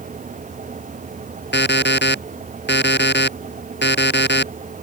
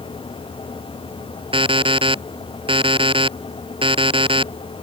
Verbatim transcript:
(no speech)